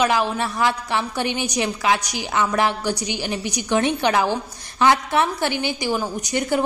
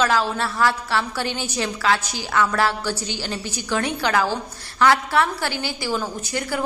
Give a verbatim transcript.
કળાઓના હાથકામ કરીને જેમ કાચી, આમળા, ગજરી અને બીજી ઘણી કળાઓ હાથકામ કરીને તેઓનો ઉછેર કરવો